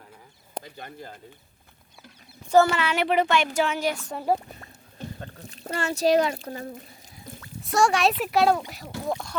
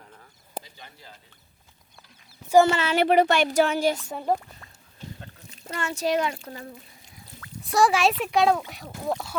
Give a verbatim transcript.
So మా నాన్న ఇప్పుడు పైప్ జాయిన్ చేస్తుండు, మనం చేయ కడుక్కున్నాము. సో గైస్ ఇక్కడ